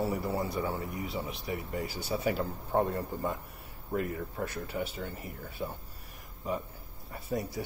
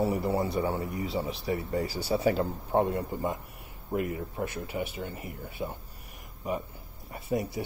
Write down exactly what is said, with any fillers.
only the ones that I'm going to use on a steady basis. I think I'm probably going to put my radiator pressure tester in here. So, but I think this